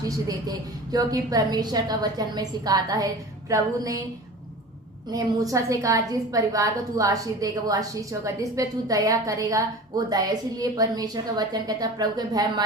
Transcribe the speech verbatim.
आशीष देते, क्योंकि परमेश्वर का वचन में सिखाता है। प्रभु ने ने मूसा से कहा, जिस परिवार को तू आशीष देगा वो आशीष होगा, जिस पे तू दया करेगा वो दया। इसलिए परमेश्वर का वचन कहता है, प्रभु के भय